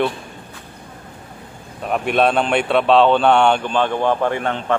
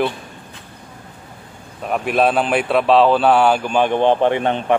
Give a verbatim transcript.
Sa kabila ng may trabaho na gumagawa pa rin ng